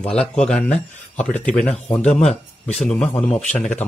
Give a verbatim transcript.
වළක්ව ගන්න අපිට තිබෙන හොඳම විසඳුම හොඳම ඔප්ෂන් එක තමයි